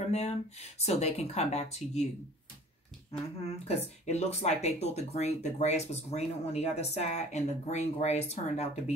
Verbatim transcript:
from them so they can come back to you. Mm-hmm. Because it looks like they thought the green, the grass was greener on the other side, and the green grass turned out to be